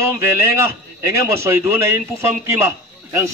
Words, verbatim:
Velenga, engem bosoido na in pufam kima.